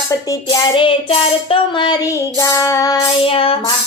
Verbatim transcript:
આપતી ત્યારે ચારતો મારી ગાય,